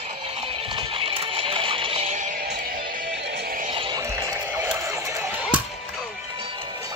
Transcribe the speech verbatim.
(no speech)